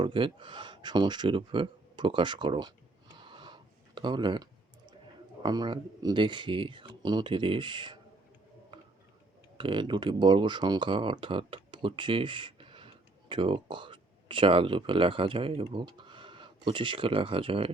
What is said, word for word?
বর্গের সমষ্টিরূপে প্রকাশ করো। তাহলে আমরা দেখি উনতিরিশ কে দুটি বর্গ সংখ্যা অর্থাৎ পঁচিশ যোগ চার রূপে লেখা যায় এবং পঁচিশকে লেখা যায়